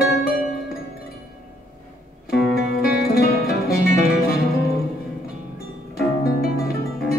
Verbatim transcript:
(no speech)